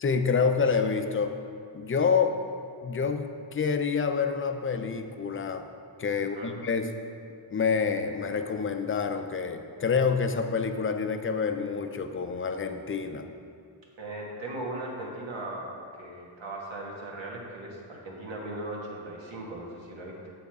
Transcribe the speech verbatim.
Sí, creo que la he visto. Yo, yo quería ver una película que una vez me, me recomendaron, que creo que esa película tiene que ver mucho con Argentina. Eh, tengo una Argentina que está basada en hechos reales, que es Argentina mil novecientos ochenta y cinco, no sé si la viste.